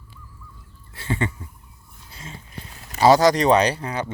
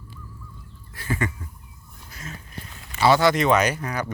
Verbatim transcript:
เอาเท่าที่ไหวนะครับ